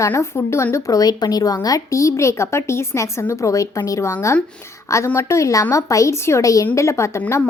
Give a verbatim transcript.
ஆனால் ஃபுட்டு வந்து ப்ரொவைட் பண்ணிடுவாங்க. டீ பிரேக் அப்போ டீ ஸ்நாக்ஸ் வந்து ப்ரொவைட் பண்ணிடுவாங்க. அது மட்டும் இல்லாமல் பயிற்சியோட எண்டில் பார்த்தோம்னா